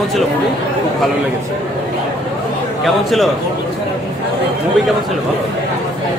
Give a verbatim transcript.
কেমন ছিল মুভি? খুব ভালো লেগেছে। কেমন ছিল মুভি? কেমন ছিল? ভালো।